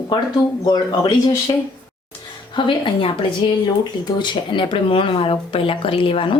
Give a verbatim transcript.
ઉકળતું ગોળ ઓગળી જશે. હવે અહીંયા આપણે જે લોટ લીધો છે એને આપણે મોણ વાળો પહેલાં કરી લેવાનો.